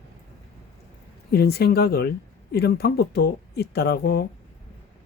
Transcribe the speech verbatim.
이런 생각을, 이런 방법도 있다라고